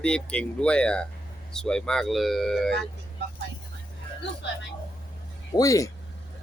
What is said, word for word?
รีบเก่งด้วยอ่ะสวยมากเลยลูกสวยไหมอุ้ย